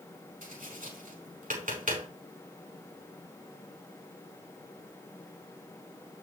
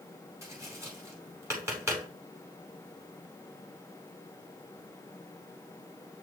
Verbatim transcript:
(no speech)